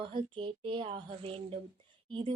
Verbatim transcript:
கேட்டே ஆக வேண்டும். இது